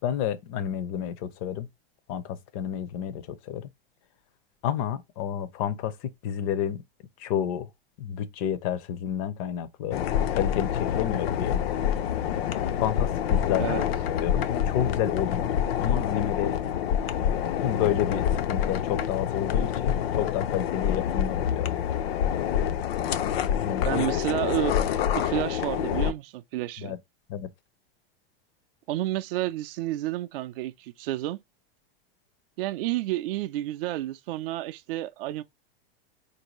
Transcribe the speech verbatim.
Ben de anime izlemeyi çok severim. Fantastik anime izlemeyi de çok severim. Ama o fantastik dizilerin çoğu bütçe yetersizliğinden kaynaklı kaliteli çekilemiyor diye fantastik dizilerden Evet. bahsediyorum. Çok güzel oluyor. Ama animede böyle bir sıkıntı çok daha az olduğu için çok daha kaliteli yapımlar oluyor. Ben Yani mesela ıı, bir Flash vardı biliyor musun Flash'ı? evet, evet. Onun mesela dizisini izledim kanka iki üç sezon. Yani iyi, iyiydi, güzeldi. Sonra işte anim